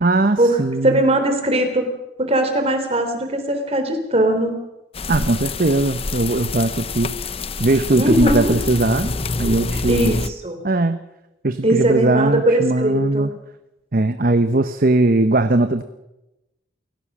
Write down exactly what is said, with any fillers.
Ah, Por- Você me sim. manda escrito, porque eu acho que é mais fácil do que você ficar ditando. Ah, com certeza. Eu, eu faço aqui, vejo tudo que a gente vai Uhum. precisar, aí eu te. Isso. É, vejo tudo que a E gente vai você me manda precisar, por te mando. escrito. É, aí você guarda a nota,